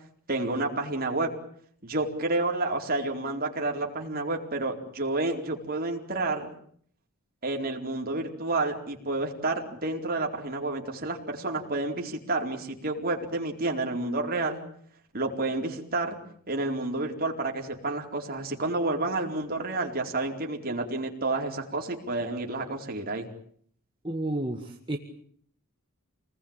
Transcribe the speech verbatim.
tengo una página web. Yo creo la, o sea, yo mando a crear la página web, pero yo, yo puedo entrar en el mundo virtual y puedo estar dentro de la página web. Entonces las personas pueden visitar mi sitio web de mi tienda en el mundo real, lo pueden visitar en el mundo virtual para que sepan las cosas. Así cuando vuelvan al mundo real ya saben que mi tienda tiene todas esas cosas y pueden irlas a conseguir ahí. Uf, y